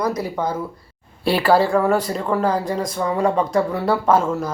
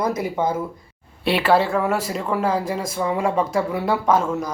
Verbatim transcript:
తెలిపారు. ఈ కార్యక్రమంలో సిరికొండ ఆంజనేయ స్వాముల భక్త బృందం పాల్గొన్నారు.